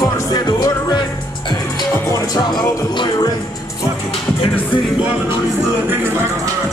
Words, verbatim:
Understand the order ready? Hey, I'm going to trial, I hope the lawyer ready. Fuck it. In the city, balling on these little niggas like I'm